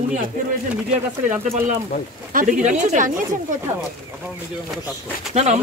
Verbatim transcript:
উনি আজকে রয়েছেন মিডিয়ার কাছ থেকে জানতে পারলাম, এটা কি জানিয়েছেন? জানিয়েছেন কোথাও? আপনারা নিজের মতো কাজ করুন। না না